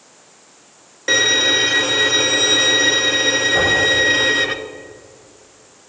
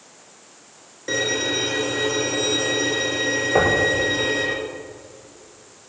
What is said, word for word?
(no speech)